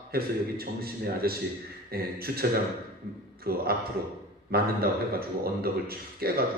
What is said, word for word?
해서 여기 정심의 아저씨 예, 주차장 그 앞으로 만든다고 해가지고 언덕을 쫙 깨가지고